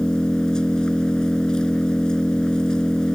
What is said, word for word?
(no speech)